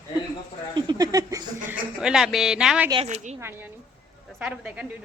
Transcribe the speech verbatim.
ઓલા બે નાવા ગયા છે જીવાણીઓની તો સારું બધા કન્ટિન્યુ